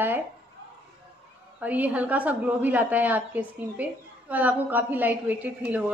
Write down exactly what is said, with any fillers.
है और ये हल्का सा ग्लो भी लाता है आपके स्किन पे, और आपको काफ़ी लाइट वेटेड फील होगा।